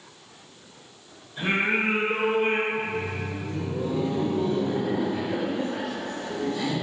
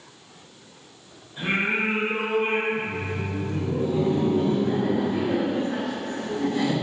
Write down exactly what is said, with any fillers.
Hello.